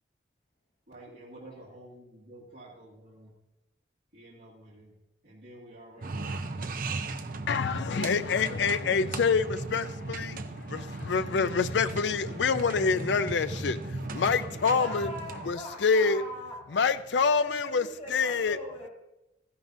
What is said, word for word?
Like it wasn't the whole blood clot or whatever. He ended up with it, and then we already. Hey, hey, hey, hey, Tay, respectfully, re- respectfully, we don't want to hear none of that shit. Mike Tomlin was scared. Mike Tomlin was scared.